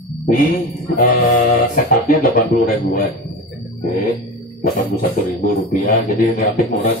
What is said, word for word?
Ini uh, setupnya delapan puluh ribuan, oke, delapan puluh satu ribu rupiah, jadi relatif murah.